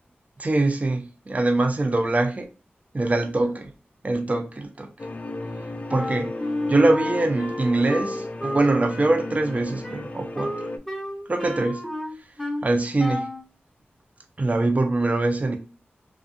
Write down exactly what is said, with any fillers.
Sí, sí. Además el doblaje le da el toque, el toque, el toque. Porque yo la vi en inglés, bueno, la fui a ver tres veces, creo, o cuatro, creo que tres, al cine. La vi por primera vez en